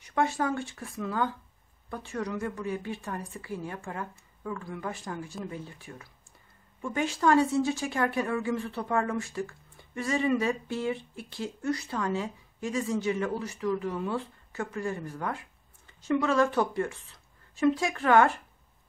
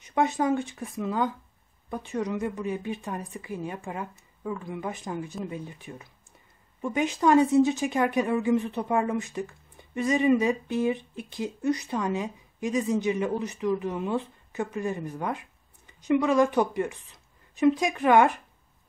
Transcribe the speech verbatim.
Şu başlangıç kısmına batıyorum ve buraya bir tane sık iğne yaparak örgümün başlangıcını belirtiyorum. Bu beş tane zincir çekerken örgümüzü toparlamıştık. Üzerinde bir, iki, üç tane yedi zincirle oluşturduğumuz köprülerimiz var. Şimdi buraları topluyoruz. Şimdi tekrar